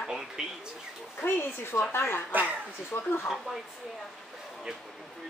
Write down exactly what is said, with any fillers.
我们可以一起说。可以一起说，当然啊，一起说更好。外界啊。也不